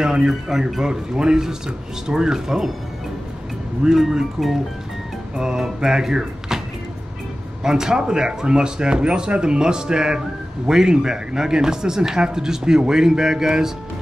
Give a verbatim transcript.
on your on your boat. If you want to use this to store your phone, really really cool uh, bag here. On top of that, for Mustad, we also have the Mustad wading bag. Now again, this doesn't have to just be a wading bag, guys.